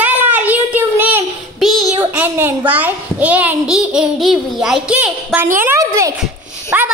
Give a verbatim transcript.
Spell our YouTube name. B U N N Y A N D A D V I K. Banyan Advik. Bye bye.